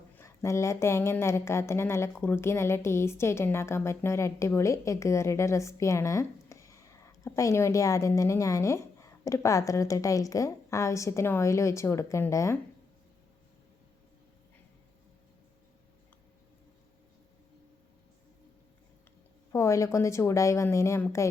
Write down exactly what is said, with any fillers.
നല്ല തേങ്ങ നിരക്കാത്തന്നെ നല്ല കുറുകി നല്ല ടേസ്റ്റി ആയിട്ട് ഉണ്ടാക്കാൻ പറ്റുന്ന ഒരു അടിപൊളി എഗ്ഗ് കറിയുടെ റെസിപ്പിയാണ്. അപ്പോൾ അതിന് വേണ്ടി ആദ്യം തന്നെ ഞാൻ ഒരു പാത്രം എടുത്തിട്ട് അതിലേക്ക് ആവശ്യത്തിന് ഓയിൽ ഒഴിച്ച് കൊടുക്കുന്നുണ്ട്. അപ്പോൾ ഓയിലൊക്കെ ഒന്ന് ചൂടായി വന്നതിന് നമുക്ക്